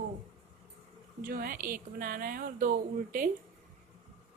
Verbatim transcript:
जो है एक बनाना है और दो उल्टे